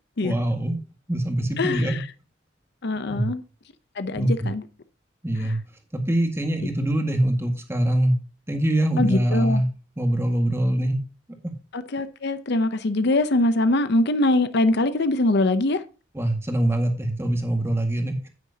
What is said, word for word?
Iya. Wow, udah sampai situ ya. Heeh, Oh, ada aja oke. kan. Iya, tapi kayaknya itu dulu deh untuk sekarang. Thank you ya Oh udah gitu. ngobrol-ngobrol nih. Heeh. Oke oke, terima kasih juga ya sama-sama, mungkin nai lain kali kita bisa ngobrol lagi ya. Wah, senang banget deh kalau bisa ngobrol lagi nih.